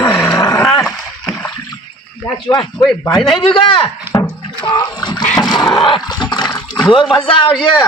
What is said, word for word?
કોઈ ભાઈ નહીં દીધું કે જોર મજા આવશે.